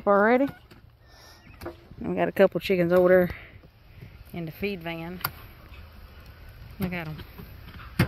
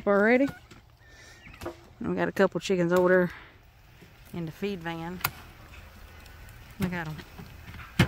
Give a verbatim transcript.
already. We got a couple chickens over there in the feed van. Look at them.